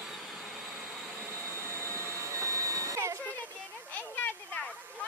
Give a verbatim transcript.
Şöyle diyelim, engelliler.